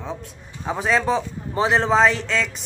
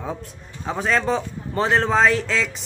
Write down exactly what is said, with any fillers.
Oops. Tapos ayan po, Model Y X